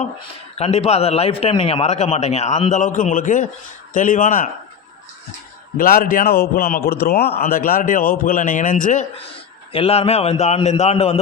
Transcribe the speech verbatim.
கண்டிப்பாக அதை life time நீங்கள் மறக்க மாட்டீங்க. அந்தளவுக்கு உங்களுக்கு தெளிவான கிளாரிட்டியான வகுப்புகள் நம்ம கொடுத்துருவோம். அந்த கிளாரிட்டியான வகுப்புகளை நீங்கள் இணைஞ்சு எல்லாருமே இந்த ஆண்டு இந்த ஆண்டு வந்து